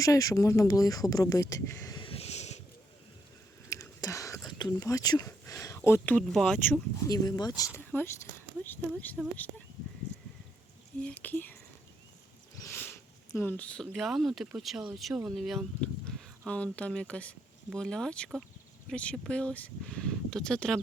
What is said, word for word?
врожай, щоб можна було їх обробити. Так, тут бачу, отут бачу, і ви бачите, бачите, бачите, бачите, бачите, які. Вон, в'янути почали, чого вони в'януть? А вон там якась болячка причепилась, то це треба